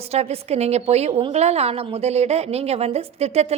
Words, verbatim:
post ஆஃபீஸ்க்கு நீங்கள் போய் உங்களால் ஆன முதலீடை நீங்கள் வந்து திட்டத்தில்